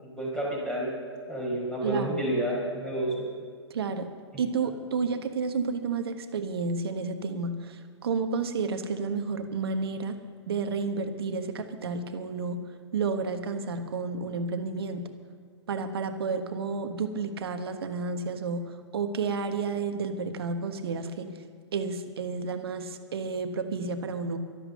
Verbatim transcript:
un buen capital y una buena Claro, utilidad en un negocio. claro. Y tú, tú ya que tienes un poquito más de experiencia en ese tema, ¿cómo consideras que es la mejor manera de reinvertir ese capital que uno logra alcanzar con un emprendimiento para, para poder como duplicar las ganancias o, o qué área de- del mercado consideras que es, es la más eh, propicia para uno?